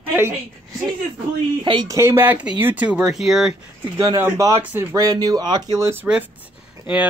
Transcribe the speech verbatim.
Hey, hey, Jesus, please. Hey, K-Mac, the YouTuber here, is gonna unbox a brand new Oculus Rift, and